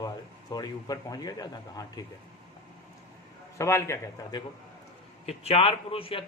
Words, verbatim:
सवाल थोड़ी ऊपर पहुंच गया ज़्यादा, हाँ ठीक है। सवाल क्या कहता है देखो कि चार पुरुष या